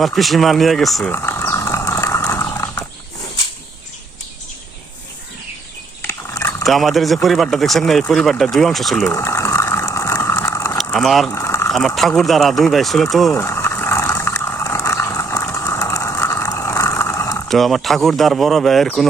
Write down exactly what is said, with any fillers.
আমার পিসিমা নিয়ে গেছে। তো আমাদের যে পরিবারটা দেখছেন না, এই পরিবারটা দুই অংশ ছিল। আমার আমার ঠাকুর দ্বারা দুই ভাই ছিল। তো তো আমার ঠাকুরদার বড় ভাইয়ের কোনো